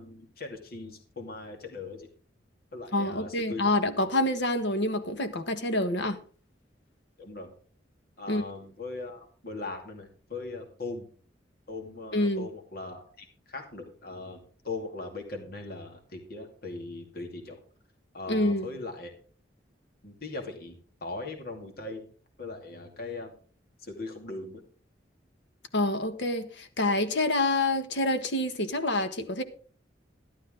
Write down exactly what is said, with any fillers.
cheddar cheese, phô mai cheddar ấy chị. Với lại Ờ, ok. uh, sữa tươi. À, đã có parmesan rồi nhưng mà cũng phải có cả cheddar nữa à? Đúng rồi. Ừ. Ờ, với uh, với lạc nữa này, với uh, tôm, tôm uh, Ừ. tôm hoặc là thịt khác cũng được. Ờ, tôm hoặc là bacon hay là thịt gì đó tùy tùy chị chọn. Ờ, Ừ. với lại tí gia vị, tỏi, rau mùi tây, với lại uh, cái uh, sữa tươi không đường nữa. Ờ, ok. Cái cheddar cheddar cheese thì chắc là chị có thích.